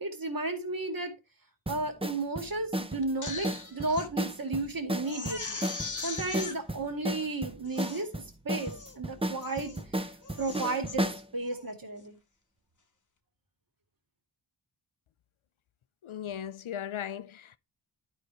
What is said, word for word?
It reminds me that uh, emotions do not like, do not need solution immediately. Sometimes the only need is space, and the quiet provides that space naturally. Yes, you are right.